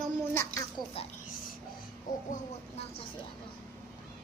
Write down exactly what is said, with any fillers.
Muna ako guys. Uuwag na kasi ano.